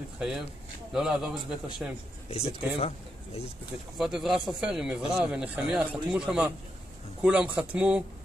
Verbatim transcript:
להתחייב לא לעזוב את בית השם. איזה תקופה? בתקופת עזרא הסופר עם עזרא ונחמיה חתמו שם, כולם חתמו